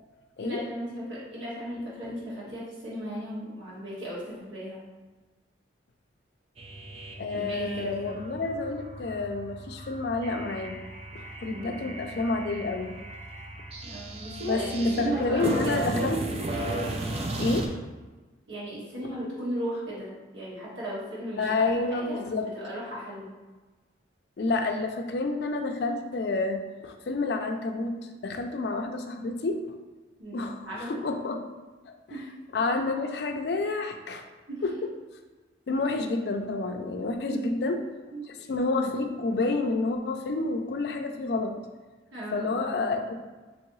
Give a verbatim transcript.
ايه الافلام اللي انت فاكره ايه الافلام اللي فاكره انت دخلتيها في السينما يعني وعجباكي او لسه فاكراها؟ في دماغك كده أه فيلم. والله عايزة أقول لك، أه مفيش فيلم علق معايا. كلها كانت أفلام عادية قوي. آه، بس هو بس اللي السينما فاكراه إن أنا بتبقى روح دخلت. إيه؟ يعني السينما بتكون روح كده، يعني حتى لو الفيلم مش احسن أيوه حاجه بتبقى بالظبط. روحها حلوه. لا، اللي فاكراه إن أنا دخلت آه، فيلم العنكبوت، دخلته مع واحدة صاحبتي. امم عجبك؟ قعدنا نضحك ضحك. فيلم وحش جدا طبعا، يعني وحش جدا. تحس ان هو فيك وباين ان هو فيلم وكل حاجه فيه غلط. فاللي اه هو